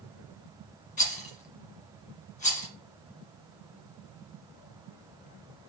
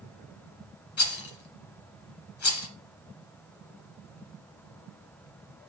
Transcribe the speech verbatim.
(no speech)